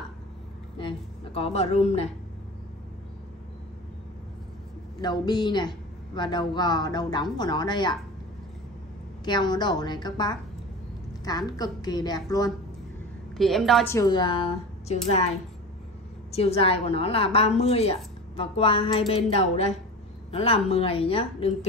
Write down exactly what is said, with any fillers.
Này, nó có brum này, đầu bi này và đầu gò, đầu đóng của nó đây ạ. Keo nó đổ này các bác, cán cực kỳ đẹp luôn. Thì em đo chiều uh, chiều dài, chiều dài của nó là ba mươi ạ, và qua hai bên đầu đây nó là mười nhá, đường